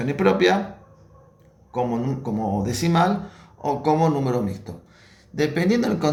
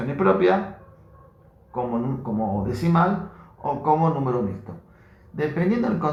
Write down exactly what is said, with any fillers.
propia, como, como decimal o como número mixto. Dependiendo del